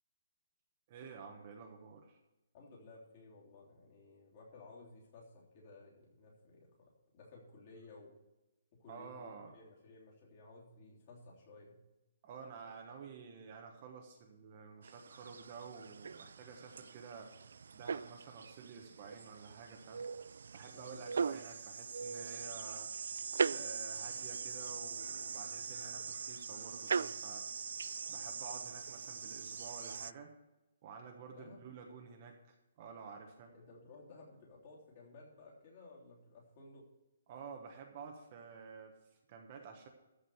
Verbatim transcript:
ايه يا عم، ايه الاخبار؟ الحمد لله بخير والله. يعني الواحد عاوز يتفسح كده، نف- دخل كلية و... وكل يوم اه. مشاريع مشاريع مشاريع، عاوز يتفسح شوية. اه انا ناوي يعني اخلص المشروع التخرج ده ومحتاج اسافر كده دهب مثلا، افصل لي اسبوعين ولا حاجه، فاهم؟ بحب اوي الاجواء هناك، بحس ان هي آه، هاديه كده، وبعدين الدنيا هناك رخيصه برضه، فاهم؟ فبحب اقعد هناك مثلا بالاسبوع ولا حاجه. وعندك برضه البلو دهب. لاجون هناك، اه لو عارفها. انت بتروح دهب بتبقى بتقعد في جنبات بقى كده ولا بتبقى في فندق؟ اه بحب اقعد في في كامبات على الشط.